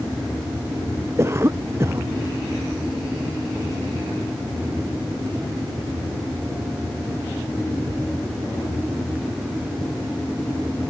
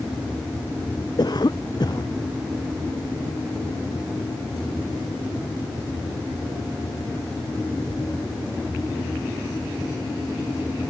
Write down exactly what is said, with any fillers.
(no speech)